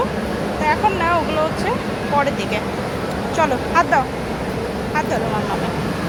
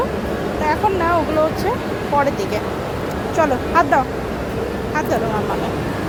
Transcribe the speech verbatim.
এখন না, ওগুলো হচ্ছে পরের দিকে। চলো হাত দাও, হাত ধরো আমার মামা।